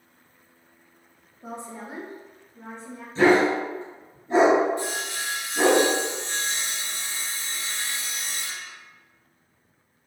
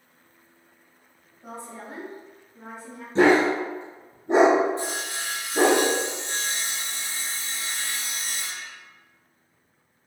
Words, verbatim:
Waltz eleven, rising action.